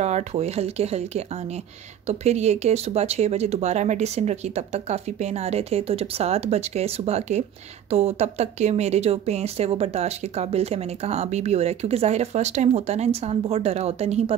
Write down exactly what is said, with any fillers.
Start हुए हल्के हल्के आने। तो फिर ये कि सुबह छः बजे दोबारा मेडिसिन रखी, तब तक काफ़ी पेन आ रहे थे। तो जब सात बज गए सुबह के तो तब तक के मेरे जो पेन्स थे वो बर्दाश्त के काबिल थे। मैंने कहा अभी भी हो रहा है, क्योंकि ज़ाहिर है फ़र्स्ट टाइम होता है ना, इंसान बहुत डरा होता है, नहीं पता